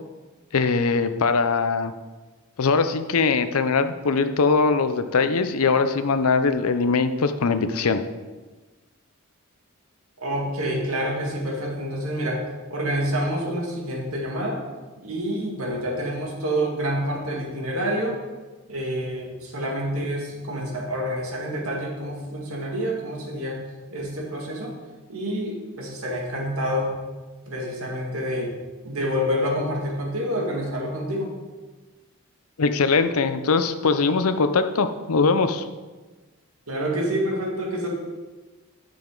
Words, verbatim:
eh, para, pues ahora sí que terminar de pulir todos los detalles y ahora sí mandar el, el email pues con la invitación. Ok, claro que sí, perfecto. Entonces, mira, organizamos una siguiente llamada y bueno, ya tenemos todo, gran parte del itinerario. Eh, solamente es comenzar a organizar en detalle cómo funcionaría, cómo sería este proceso y pues estaría encantado precisamente de, de volverlo a compartir contigo, de organizarlo contigo. Excelente, entonces pues seguimos en contacto, nos vemos. Claro que sí, perfecto, que estés